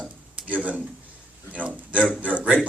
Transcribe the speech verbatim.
given, you know, they're, they're a great